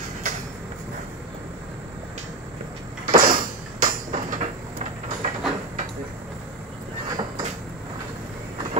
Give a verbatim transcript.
(no speech)